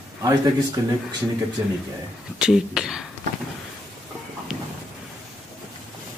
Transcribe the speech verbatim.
आज तक इस किले को किसी ने कब्जा नहीं किया है। ठीक।